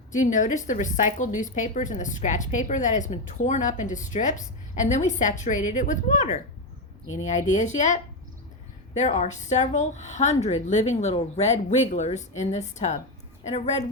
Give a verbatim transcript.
Do you notice the recycled newspapers and the scratch paper that has been torn up into strips, and then we saturated it with water? Any ideas yet? There are several hundred living little red wigglers in this tub. And a red